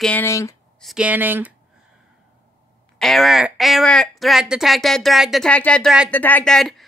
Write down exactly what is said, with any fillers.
Scanning. Scanning. Error. Error. Threat detected. Threat detected. Threat detected.